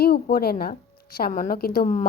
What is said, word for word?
উপরে না, সামান্য কিন্তু